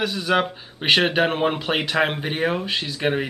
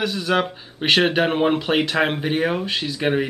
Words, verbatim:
this is up. We should have done one playtime video. She's gonna be